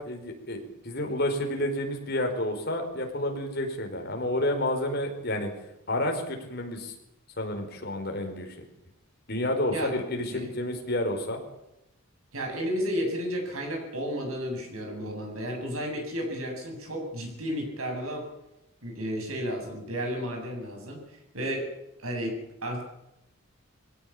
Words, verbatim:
bizim ulaşabileceğimiz bir yerde olsa yapılabilecek şeyler. Ama oraya malzeme, yani araç götürmemiz sanırım şu anda en büyük şey. Dünyada olsa, Yani erişebileceğimiz bir yer olsa. Yani elimizde yeterince kaynak olmadığını düşünüyorum bu alanda. Yani uzay mekiği yapacaksın, çok ciddi miktarda e, şey lazım, değerli maden lazım ve hani